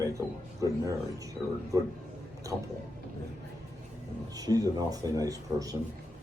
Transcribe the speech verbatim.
make a good marriage or a good couple. She's an awfully nice person.